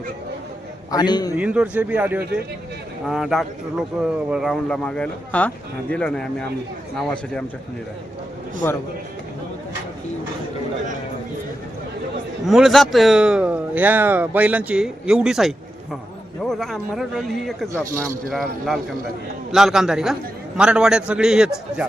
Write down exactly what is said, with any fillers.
आणि इंदोरचे बी आले होते डॉक्टर लोक राऊंडला मागायला. हां दिलं नाही आम्ही आम नावासाठी आमच्या दिला. बरोबर. मूळ जात ह्या बैलांची एवढीच आहे. हो मराठवाडी ही एकच जात ना आमची लाल कांदारी. लाल कांदारी का? मराठवाड्यात सगळी हेच.